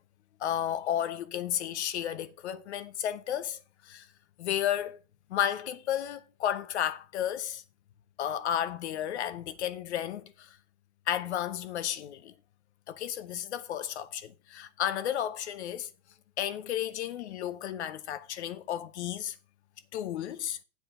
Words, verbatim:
uh, or you can say shared equipment centers, where multiple contractors uh, are there and they can rent advanced machinery. Okay, so this is the first option. Another option is encouraging local manufacturing of these tools